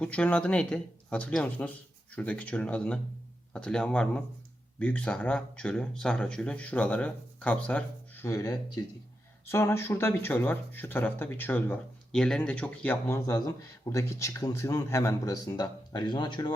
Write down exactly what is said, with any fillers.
Bu çölün adı neydi? Hatırlıyor musunuz? Şuradaki çölün adını hatırlayan var mı? Büyük Sahra Çölü, Sahra Çölü şuraları kapsar. Şöyle çizdik. Sonra şurada bir çöl var. Şu tarafta bir çöl var. Yerlerini de çok iyi yapmanız lazım. Buradaki çıkıntının hemen burasında Arizona Çölü var.